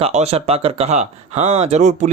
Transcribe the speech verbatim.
का अवसर पाकर कहा, हाँ जरूर पुलिस